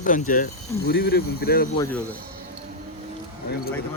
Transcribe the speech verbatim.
Önce vuri vuri bir biraz boğaz oldu.